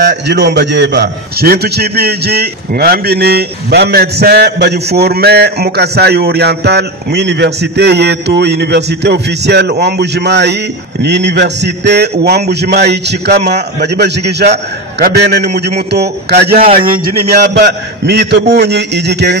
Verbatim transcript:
Jilomba jeba Chintu chibiji ngambini ba médecin ba former mu Kasai Oriental mu université yetu université officielle Wambujimai ni université Wambujimai chikama bajiba jikisha kabene ni mujimuto kajanya njini miaba mitobunyi ijike